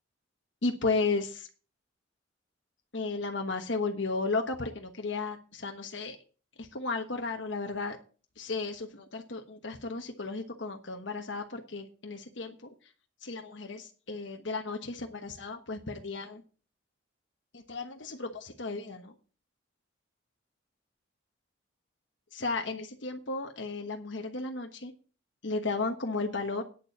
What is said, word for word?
Y pues eh, la mamá se volvió loca porque no quería, o sea, no sé, es como algo raro, la verdad. Se sufrió un, trasto- un trastorno psicológico cuando quedó embarazada porque en ese tiempo, si las mujeres eh, de la noche se embarazaban, pues perdían literalmente su propósito de vida, ¿no? O sea, en ese tiempo eh, las mujeres de la noche les daban como el valor